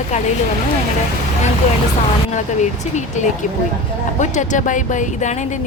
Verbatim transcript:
കടയിൽ വന്ന് ഞങ്ങളുടെ ഞങ്ങൾക്ക് വേണ്ട സാധനങ്ങളൊക്കെ മേടിച്ച് വീട്ടിലേക്ക് പോയി. അപ്പോൾ ടാറ്റ ബൈ ബൈ. ഇതാണ് എൻ്റെ